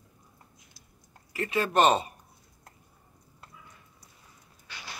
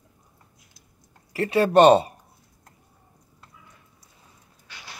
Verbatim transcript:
Kita ba.